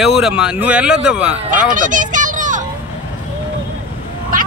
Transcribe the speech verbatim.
ఏ ఊరమ్మా? నువ్వు వెళ్ళొద్దమ్మా, రావద్దమ్మా.